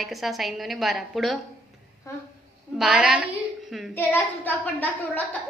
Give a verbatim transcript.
एक सहा साईन दोन्ही बारा पुढं बारा तेरा सुटा पडला सोडला